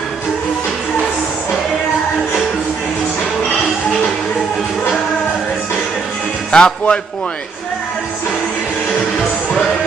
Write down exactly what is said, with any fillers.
Halfway point.